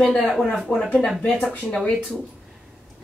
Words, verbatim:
wanapenda wanapenda beta kushinda wetu.